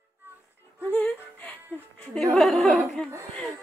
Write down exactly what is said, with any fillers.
Ibu